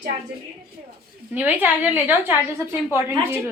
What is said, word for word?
Charger नहीं, भाई charger ले जाओ, चार्जर सबसे इम्पोर्टेंट चीज।